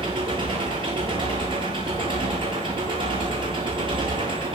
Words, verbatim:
(no speech)